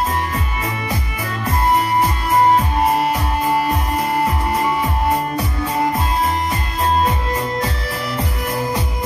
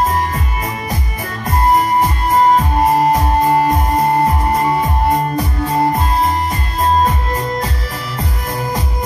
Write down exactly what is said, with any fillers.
(no speech)